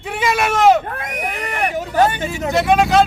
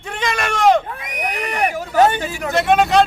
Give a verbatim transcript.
తిరగలేదు జగన్